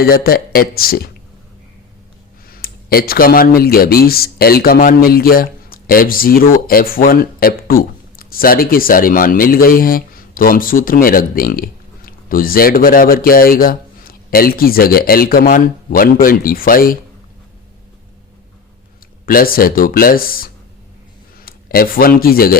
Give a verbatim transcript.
जाता है h से। h का मान मिल गया बीस, l का मान मिल गया, F zero, F one, F two सारे के सारे मान मिल गए हैं तो हम सूत्र में रख देंगे। तो z बराबर क्या आएगा, l की जगह l का मान एक सौ पच्चीस प्लस है तो प्लस, एफ वन की जगह